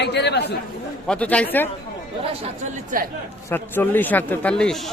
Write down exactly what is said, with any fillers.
কত চাইছে? সাতচল্লিশ, আটতেতাল্লিশ।